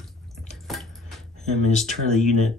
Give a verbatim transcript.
And I'm going to just turn the unit